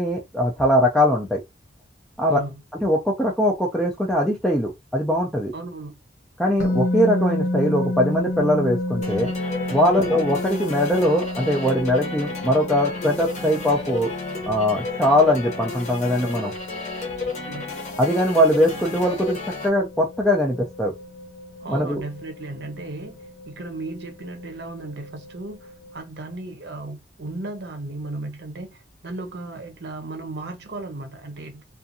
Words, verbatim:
ఆహ్, చాలా రకాలుంటాయి. ఆ ర హ్మ్. అంటే ఒక్కొక్క రకం ఒక్కొక్కరేసుకుంటే అది స్టైలు. అది బావుంటది. అవునవును. కానీ ఒకే రకమైన స్టైలు ఒక పది మంది పిల్లలు వేసుకుంటే, వాళ్ళలో ఒకడికి మెడలో అంటే వాడి మెడకి మరొక స్వెటర్ టైప్ ఆఫ్ ఆహ్, షాల్ అని జెప్పి అంటుంటాం గదండీ మనం. అది గాని వాళ్ళు వేసుకుంటే వాళ్ళు కొద్దిగా చక్కగా కొత్తగా గనిపిస్తారు. అవును. మనకు డెఫినైట్‌లీ అండి. అంటే ఇక్కడ మీరు చెప్పినట్టు ఎలా ఉందంటే ఫస్టు ఆహ్, దాన్ని ఆహ్, ఉన్నదాన్ని మనం ఎట్లంటే దాన్నొక ఇట్లా మనం మార్చుకోవాలనమాట. అంటే